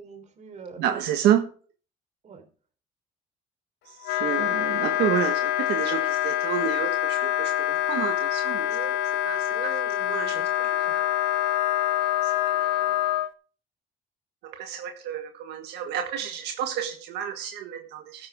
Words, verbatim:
non plus, heu Bah, c'est ça. Ouais. C'est, heu, après voilà, tu après tu as des gens qui se détendent et autres, je peux je peux comprendre, hein, attention, mais c'est vrai que c'est pas c'est pas Ouais, forcément la chose bien que je sûr. préfère, ouais. C'est pas après c'est vrai que le le comment dire? Mais après j'ai je pense que j'ai du mal aussi à me mettre dans des